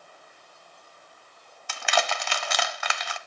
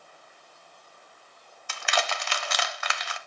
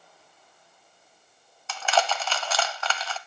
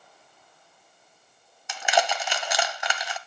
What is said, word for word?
(no speech)